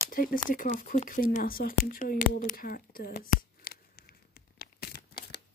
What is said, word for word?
take the sticker off quickly now so I can show you all the characters.